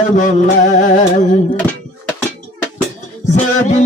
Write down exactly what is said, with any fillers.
বলাই।